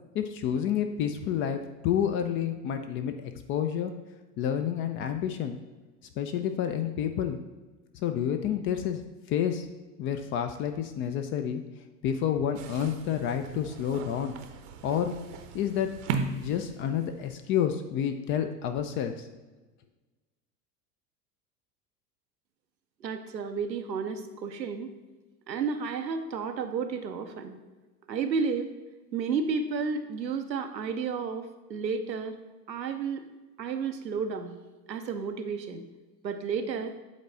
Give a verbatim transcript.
If choosing a peaceful life too early might limit exposure, learning, and ambition, especially for young people. So, do you think there's a phase where fast life is necessary before one earns the right to slow down? Or is that just another excuse we tell ourselves? That's a very honest question, and I have thought about it often. I believe many people use the idea of later I will I will slow down as a motivation, but later